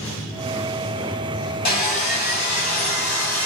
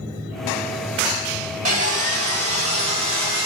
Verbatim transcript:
(no speech)